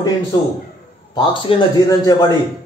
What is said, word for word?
proteins పాక్షికంగా జీర్ణించబడి